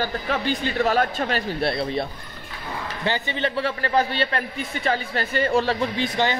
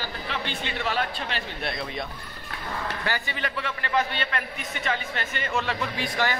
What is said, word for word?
तक का बीस लीटर वाला अच्छा भैंस मिल जाएगा भैया। भैंसे भी लगभग अपने पास भैया पैंतीस से चालीस भैंसे और लगभग बीस गायें